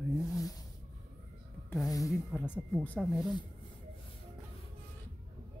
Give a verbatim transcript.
Ayan. Pagkain din para sa pusa meron.